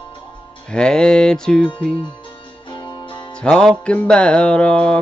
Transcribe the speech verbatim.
had to be talking about our